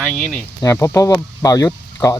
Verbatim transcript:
อย่างนี้นี่เนี่ยเพราะเพราะว่าบ่าวยุทธเกาะ